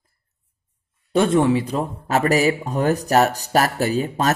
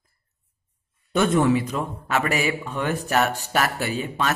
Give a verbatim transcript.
तो जुओ मित्रों, આપણે હવે સ્ટાર્ટ કરીએ। પાંચ